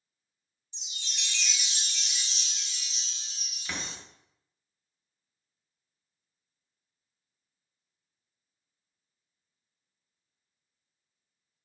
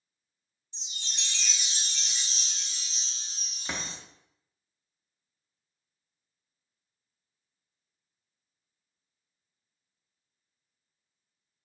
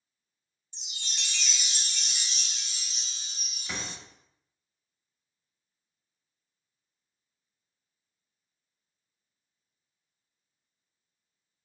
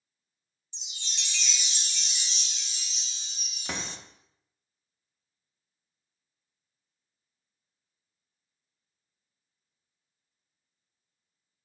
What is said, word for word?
(no speech)